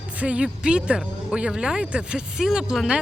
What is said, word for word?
Це Юпітер. Уявляєте? Це ціла планета.